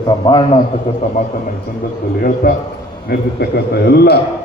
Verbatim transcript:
ಮಾಡೋಣ ಅಂತಕ್ಕಂಥ ಮಾತನ್ನು ಈ ಸಂದರ್ಭದಲ್ಲಿ ಹೇಳ್ತಾ ನೆರೆದಿರ್ತಕ್ಕಂಥ ಎಲ್ಲ